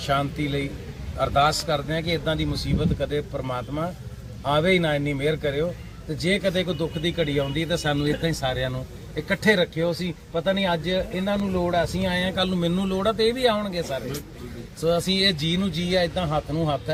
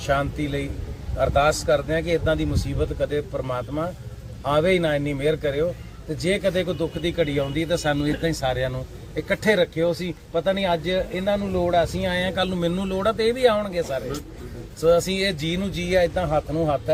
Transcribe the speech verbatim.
ਸ਼ਾਂਤੀ ਲਈ ਅਰਦਾਸ ਕਰਦੇ ਹਾਂ ਕਿ ਇਦਾਂ ਦੀ ਮੁਸੀਬਤ ਕਦੇ ਪ੍ਰਮਾਤਮਾ ਆਵੇ ਹੀ ਨਾ, ਇੰਨੀ ਮਿਹਰ ਕਰਿਓ। ਤੇ ਜੇ ਕਦੇ ਕੋਈ ਦੁੱਖ ਦੀ ਘੜੀ ਆਉਂਦੀ ਤਾਂ ਸਾਨੂੰ ਇਦਾਂ ਹੀ ਸਾਰਿਆਂ ਨੂੰ ਇਕੱਠੇ ਰੱਖਿਓ। ਅਸੀਂ ਪਤਾ ਨਹੀਂ ਅੱਜ ਇਹਨਾਂ ਨੂੰ ਲੋੜ ਆ, ਅਸੀਂ ਆਏ ਆ, ਕੱਲ ਨੂੰ ਮੈਨੂੰ ਲੋੜ ਆ ਤੇ ਇਹ ਵੀ ਆਉਣਗੇ ਸਾਰੇ। ਸੋ ਅਸੀਂ ਇਹ ਜੀ ਨੂੰ ਜੀ ਆ, ਇਦਾਂ ਹੱਥ ਨੂੰ ਹੱਥ